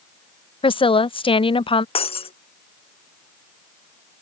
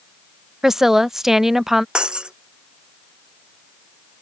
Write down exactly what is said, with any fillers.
Priscilla, standing upon